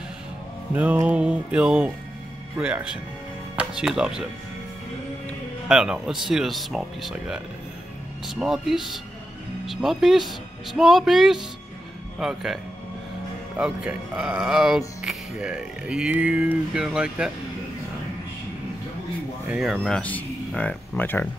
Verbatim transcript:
No ill reaction. She loves it. I don't know. Let's see a small piece like that. Small piece? Small piece? Small piece? Okay. Okay. Okay. Are you gonna like that? Yeah, you're a mess. Alright, my turn.